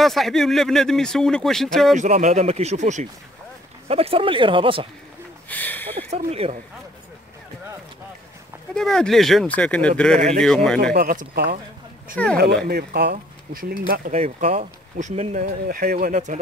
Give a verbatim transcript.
صاحبي ولا بنادم يسولك واش انت الاجرام هذا ما كيشوفوش، هذا اكثر من الارهاب اصاحبي، هذا اكثر من الارهاب. دابا هاد لي جون مساكن الدراري اللي هما هنا باغا تبقى، واش من هواء ما يبقى، واش من ماء غيبقى، واش من حيوانات